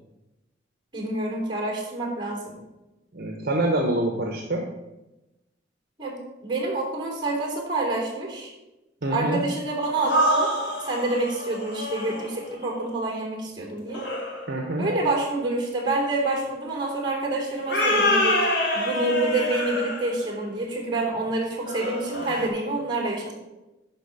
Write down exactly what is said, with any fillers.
Bilmiyorum ki, araştırmak lazım. Hmm, Sen nereden buldun bu paraşütü? Ya, benim okulun sayfası paylaşmış. Hı hı. Arkadaşım da bana attı. Sen de demek istiyordun işte, gök yükseklik korkulu falan yenmek istiyordum diye. Hı hı. Öyle başvurdum işte. Ben de başvurdum. Ondan sonra arkadaşlarıma söyledim. Hani bunu, bu deneyimi birlikte yaşayalım diye. Çünkü ben onları çok sevdiğim için her deneyimi onlarla yaşadım.